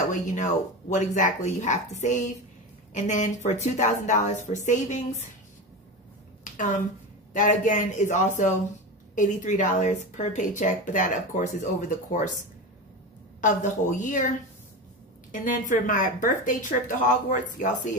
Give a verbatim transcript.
That way you know what exactly you have to save. And then for two thousand dollars for savings, um, that again is also eighty-three dollars per paycheck, but that of course is over the course of the whole year. And then for my birthday trip to Hogwarts, y'all see